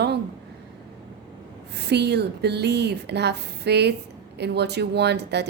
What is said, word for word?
Feel, believe, and have faith in what you want, that